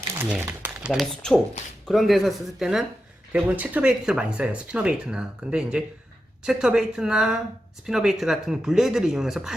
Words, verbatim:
네. 그 다음에 수초. 그런 데서 썼을 때는 대부분 채터베이트를 많이 써요. 스피너베이트나. 근데 이제 채터베이트나 스피너베이트 같은 블레이드를 이용해서